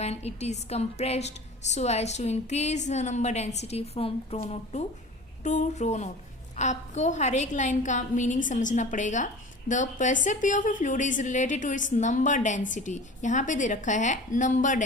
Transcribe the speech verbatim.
and it is compressed so as to increase the number density from row node to to row node. आपको हर एक line का meaning समझना पड़ेगा. The परसेप्टी of A fluid is related to it's number density. यहाँ पे दे रखा है number